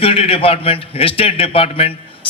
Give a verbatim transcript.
security department, estate department,